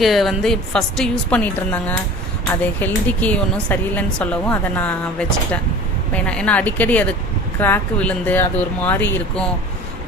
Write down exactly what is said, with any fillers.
வந்து first use பண்ணிகிட்டு இருந்தாங்க, அது ஹெல்திக்கு ஒன்றும் சரியில்லைன்னு சொல்லவும் அதை நான் வச்சுட்டேன். வேணாம், ஏன்னா அடிக்கடி அது கிராக் விழுந்து அது ஒரு மாதிரி இருக்கும்.